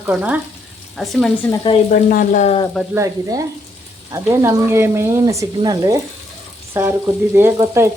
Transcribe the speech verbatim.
ಹಾಕೋಣ. ಹಸಿಮೆಣಸಿನಕಾಯಿ ಬಣ್ಣ ಎಲ್ಲ ಬದಲಾಗಿದೆ, ಅದೇ ನಮಗೆ ಮೇಯ್ನ್ ಸಿಗ್ನಲ್. ಸಾರು ಕುದ್ದಿದೆ ಗೊತ್ತಾಯ್ತು.